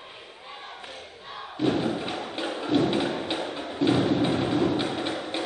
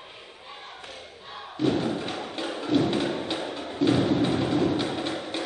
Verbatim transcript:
(no speech)